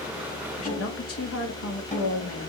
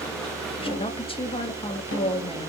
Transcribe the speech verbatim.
No, put too hard on the floor, man.